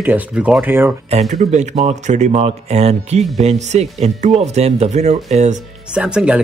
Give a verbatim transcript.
test we got here, AnTuTu Benchmark, three D Mark and Geekbench six. In two of them, the winner is Samsung Galaxy